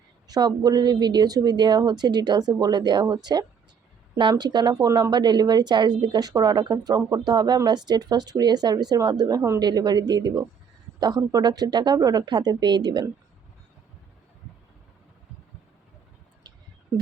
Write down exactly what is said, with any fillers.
সবগুলোরই video ছবি দেওয়া হচ্ছে, ডিটেলসে বলে দেওয়া হচ্ছে। নাম, ঠিকানা, ফোন নাম্বার, ডেলিভারি চার্জ বিকাশ করে অর্ডার কনফার্ম করতে হবে। আমরা স্টেট ফার্স্ট কুরিয়ার সার্ভিসের মাধ্যমে হোম ডেলিভারি দিয়ে দিব। তখন প্রোডাক্টের টাকা প্রোডাক্ট হাতে পেয়ে দিবেন।